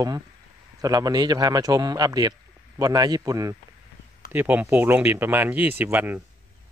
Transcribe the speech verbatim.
ผมสำหรับวันนี้จะพามาชมอัปเดตบอนนาญี่ปุ่นที่ผมปลูกลงดินประมาณยี่สิบวัน